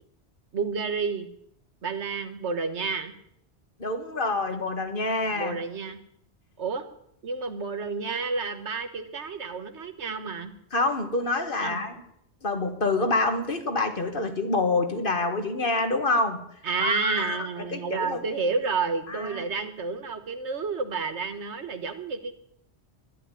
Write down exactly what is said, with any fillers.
Bulgaria, Ba Lan, Bồ Đào Nha. Đúng rồi, Bồ Đào Nha. Bồ Đào Nha. Ủa, nhưng mà Bồ Đào Nha là ba chữ cái đầu nó khác nhau mà. Không, tôi nói là từ một từ có ba âm tiết, có ba chữ, tức là chữ Bồ, chữ Đào với chữ Nha, đúng không? À, cái chữ rồi, tôi hiểu rồi. Tôi à. lại đang tưởng đâu cái nước bà đang nói là giống như cái